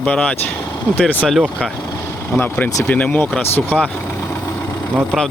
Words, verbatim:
Брати. Ну, тирса легка, вона в принципі не мокра, суха. Ну, от, правда,